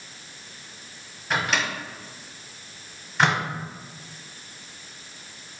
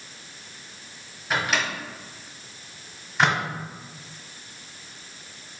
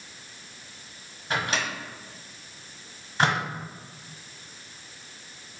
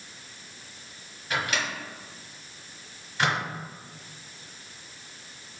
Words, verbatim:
(no speech)